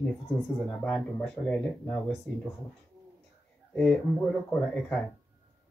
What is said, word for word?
phinde futhi ngisize nabantu ngibahlolele nawe kwesinto futhi eh umbulo khona ekhaya